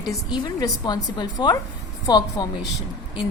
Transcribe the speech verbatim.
It is even responsible for fog formation in